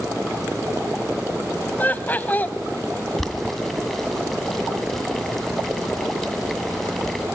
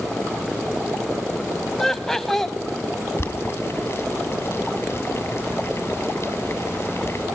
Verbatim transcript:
(no speech)